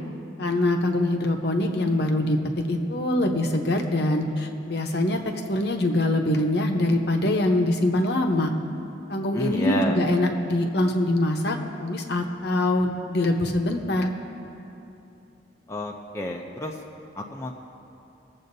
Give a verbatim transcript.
Karena kangkung hidroponik yang baru dipetik itu lebih segar dan biasanya teksturnya juga lebih renyah daripada yang disimpan lama. Kangkung Hmm, ini ya. juga enak di langsung dimasak, tumis atau direbus sebentar. Oke, terus aku mau